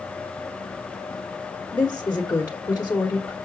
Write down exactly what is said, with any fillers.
This is a good which is already